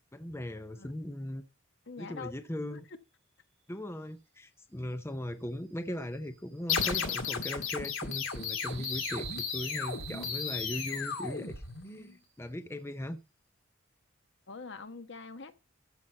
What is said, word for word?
bánh bèo xinh, Anh nói Nhã chung là đâu dễ thương. Đúng rồi. Rồi xong rồi cũng mấy cái bài đó thì cũng phối hợp phòng karaoke, thường là trong những buổi tiệc thì tôi hay chọn mấy bài vui vui kiểu vậy. Bà biết Amy hả? Ủa là ông trai ông hát